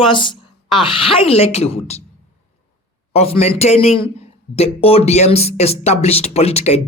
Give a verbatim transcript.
was a high likelihood of maintaining the O D M's established political